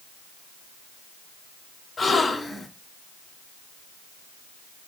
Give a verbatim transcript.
(no speech)